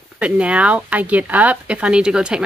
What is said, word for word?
But now I get up if I need to go take my